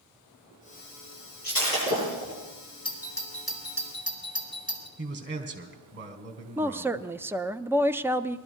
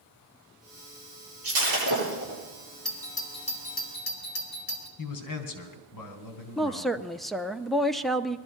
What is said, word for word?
He was answered by a loving Most brother. Certainly, sir. The boy shall be